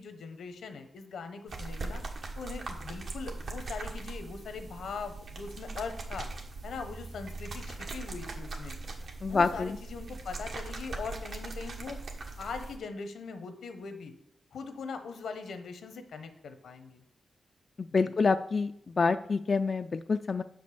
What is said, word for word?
जो जनरेशन है इस गाने को सुनेगी ना तो उन्हें बिल्कुल वो सारी चीज़ें, वो सारे भाव जो उसमें अर्थ था, है ना, वो जो संस्कृति छिपी हुई थी उसमें, वो सारी वाक़ई। चीज़ें उनको पता चलेगी और कहीं न कहीं वो आज की जनरेशन में होते हुए भी खुद को ना उस वाली जनरेशन से कनेक्ट कर पाएँगे। बिल्कुल, आपकी बात ठीक है, मैं बिल्कुल समझ